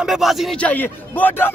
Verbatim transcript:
हमें बाजी नहीं चाहिए, वो ड्रामे